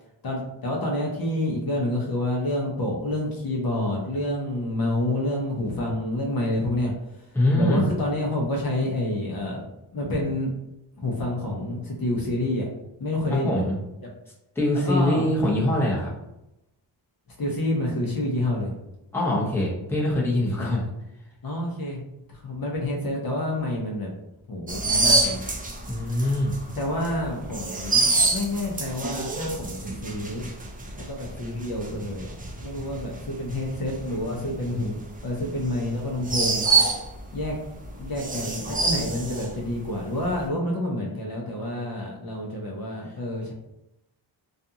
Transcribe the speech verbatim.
แต่แต่ว่าตอนเนี้ยที่อีกเรื่องหนึ่งก็คือว่าเรื่องโปะเรื่องคีย์บอร์ดเรื่องเมาส์เรื่องหูฟังเรื่องไมค์อะไรพวกเนี้ยอืแบบมว่าคือตอนเนี้ยผมก็ใช้ไอ้เอ่อมันเป็นหูฟังของ Steel Series อ่ะไม่รู้เคครับผม ยได้ยินไหมแบบ Steel แล้วก็ Series ของยี่ห้ออะไรล่ะครับ Steel Series มันคือชื่อยี่ห้อเลยอ๋อโอเคพี่ไม่เคยได้ยินมาก่อนอ๋อโอเคมันเป็นเฮดเซตแต่ว่าไมค์มันแบบโหดีมากเลยอืมแต่ว่าผมไม่แน่ใจว่าถ้าผมซื้อแล้วก็แบบซื้อเดียวไปเลยไม่รู้ว่าแบบซื้อเป็นเฮดเซตหรือว่าซื้อเป็นหูเออซื้อเป็นไมค์แล้วก็ลำโพงแยกแยกกันอันไหนมันจะแบบจะดีกว่าหรือว่าหรือว่ามันก็เหมือนเหมือนกันแล้วแต่ว่าเราจะแบบว่าเออ